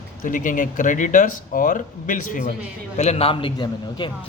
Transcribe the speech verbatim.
तो लिखेंगे क्रेडिटर्स और बिल्स पेबल, पहले नाम लिख दिया मैंने, ओके।